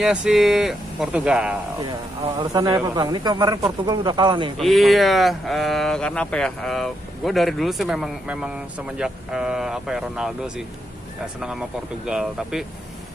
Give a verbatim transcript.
Ya si Portugal. Iya, alasannya apa Bang? Ini kemarin Portugal udah kalah nih. Bang. Iya, uh, karena apa ya? Uh, gue dari dulu sih memang memang semenjak uh, apa ya Ronaldo sih uh, senang sama Portugal. Tapi